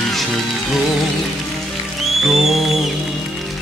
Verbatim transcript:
We should go, go.